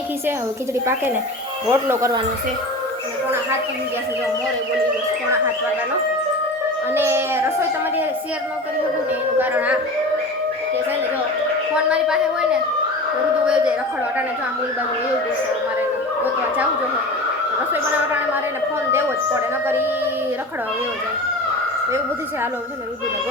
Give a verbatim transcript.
છે હવે ખીચડી પાકે ને રોટલો કરવાનો છે અને પોણા હાથ થઈ ગયા છે. જો મોરે બોલી ગયો પોણા હાથ વાગ્યાનો. અને રસોઈ તમારી શેર ન કરી શકું ને એનું કારણ આ કે છે ને જો ફોન મારી પાસે હોય ને બધું વયો જાય રખડવા અટાણે. જો આ મૂળ બાજુ એવું દેશે મારે ગોતવા જવું જોઈએ. રસોઈ બનાવવા અટાણે મારે એને ફોન દેવો જ પડે, ન કરી રખડવા વયો જાય એવું બધું છે. હાલો છે ને રુદુને